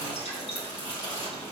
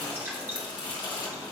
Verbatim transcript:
(no speech)